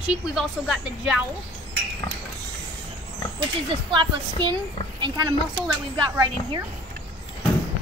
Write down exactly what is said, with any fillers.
cheek, we've also got the jowl, which is this flap of skin and kind of muscle that we've got right in here.